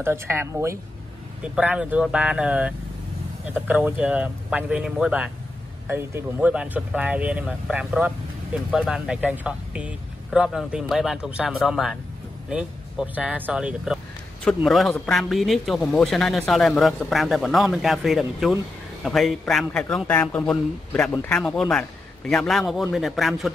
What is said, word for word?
tao chạm muối thì pram thì tôi ban tao cối bánh về nên muối bàn hay thì buổi muối bàn supply về nên mà pram crop tìm phân ban đại canh chọn thì crop đang tìm mấy ban thùng xa mà đo bản ní bột xa sorry được crop chút một rồi học pram bi ní cho promotion hay nó sau này mà rồi pram tại bọn nó mình cà phê đằng chun là phải pram khai công tam con hồn bị đặt bồn tham mà bốn bạn phải nhắm lang mà bốn bên này pram chút